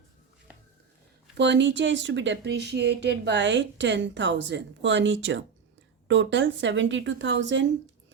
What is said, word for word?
Furniture is to be depreciated by ten thousand. Furniture. Total seventy-two thousand.